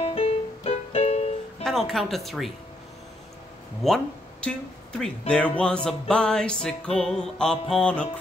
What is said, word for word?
And I'll count to three. One, two, three. There was a bicycle upon a